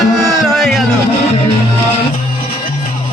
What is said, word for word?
হয়ে গেল।